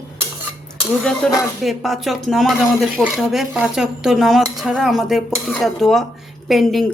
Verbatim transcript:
রোজা তো রাখবে, পাঁচ ওয়াক্ত নামাজ আমাদের পড়তে হবে। পাঁচ ওয়াক্ত নামাজ ছাড়া আমাদের প্রতিটা দোয়া পেন্ডিং